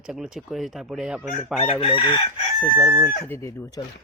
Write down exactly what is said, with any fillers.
বাচ্চাগুলো চেক করে তারপরে আপনাদের পায়রাগুলোকে শেষবারের মতন খেতে দিয়ে দেবো। চলো।